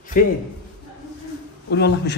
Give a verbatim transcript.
فين؟ قول والله مش